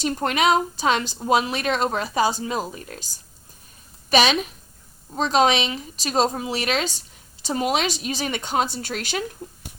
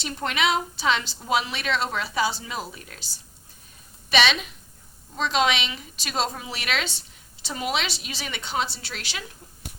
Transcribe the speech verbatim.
fifteen point oh times one liter over one thousand milliliters. Then we're going to go from liters to molars using the concentration,